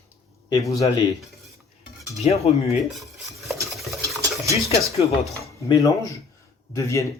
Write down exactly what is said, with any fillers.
Et vous allez bien remuer jusqu'à ce que votre mélange devienne